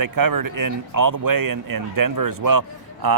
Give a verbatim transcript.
They covered in all the way in, in Denver as well.